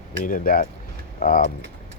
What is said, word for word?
meaning that um,